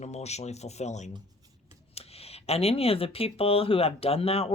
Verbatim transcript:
emotionally fulfilling. And any of the people who have done that